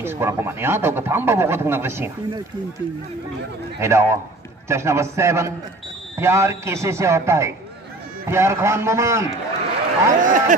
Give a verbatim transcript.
sekolah pemania atau ketambah pokok tengah bersih. Hello, just number seven, प्यार किसी से होता है, प्यार खान मोहम्मद।